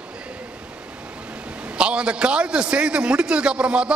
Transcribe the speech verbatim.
அவன் அந்த காரியத்தை செய்து முடித்ததுக்கு அப்புறமா தான்